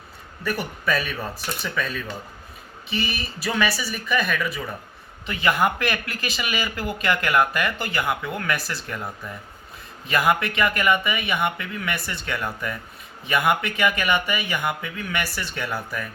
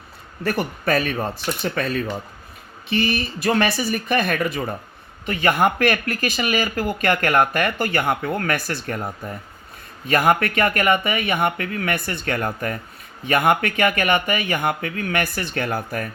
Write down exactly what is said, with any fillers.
देखो पहली बात, सबसे पहली बात कि जो मैसेज लिखा है हेडर जोड़ा, तो यहाँ पे एप्लीकेशन लेयर पे वो क्या कहलाता है, तो यहाँ पे वो मैसेज कहलाता है। यहाँ पे क्या कहलाता है, यहाँ पे भी मैसेज कहलाता है। यहाँ पे क्या कहलाता है, यहाँ पे भी मैसेज कहलाता है।